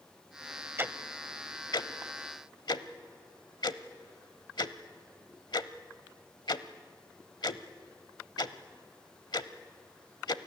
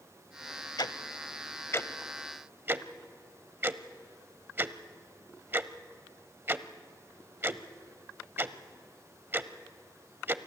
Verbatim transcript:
(no speech)